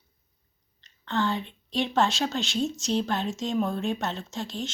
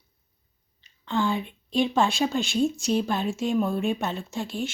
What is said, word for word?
আর এর পাশাপাশি যে বাড়িতে ময়ূরের পালক থাকে